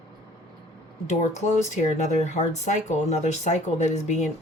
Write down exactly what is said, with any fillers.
door closed here, another hard cycle, another cycle that is being